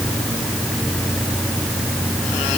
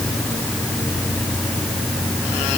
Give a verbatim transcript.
(no speech)